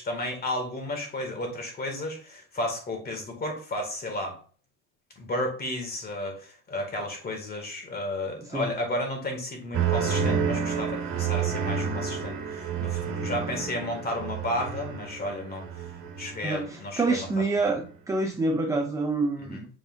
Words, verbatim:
também algumas coisas, outras coisas faço com o peso do corpo, faço, sei lá, burpees, uh, aquelas coisas. Uh, olha, agora não tenho sido muito consistente, mas gostava de começar a ser mais consistente no futuro. Já pensei em montar uma barra, mas olha, não cheguei a. Não cheguei calistenia, a calistenia, por acaso, é um. Uhum.